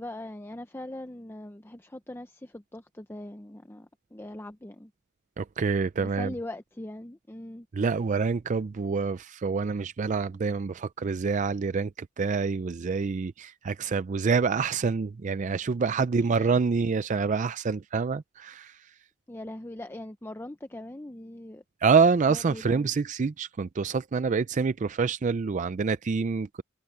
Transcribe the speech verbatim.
بقى يعني انا فعلا ما بحبش احط نفسي في الضغط ده، يعني انا جاي العب يعني، اوكي تمام. بسلي وقتي يعني. امم لا ورانك اب وف... وانا مش بلعب دايما بفكر ازاي اعلي الرانك بتاعي وازاي اكسب وازاي ابقى احسن، يعني اشوف بقى حد يمرني عشان ابقى احسن، فاهمة؟ يا لهوي، لا يعني اتمرنت كمان دي؟ اه انا حاجة اصلا في غريبة. ريمبو ستة سيج كنت وصلت ان انا بقيت سيمي بروفيشنال وعندنا تيم.